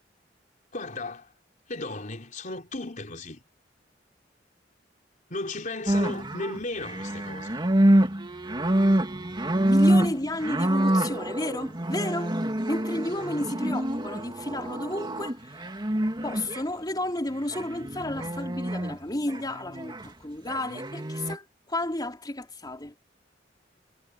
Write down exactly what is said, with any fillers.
Guarda, le donne sono tutte così. Non ci pensano nemmeno a queste cose. Milioni di anni di evoluzione, vero? Vero? Mentre gli uomini si preoccupano di infilarlo dovunque, possono, le donne devono solo pensare alla stabilità della famiglia, alla felicità coniugale e a chissà quali altre cazzate.